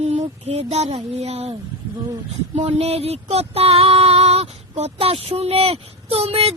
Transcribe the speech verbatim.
মুখে দাঁড়াইয়া মনের কথা কথা শুনে তুমি